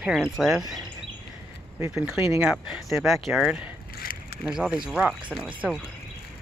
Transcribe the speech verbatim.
parents live. We've been cleaning up the backyard, and there's all these rocks, and it was so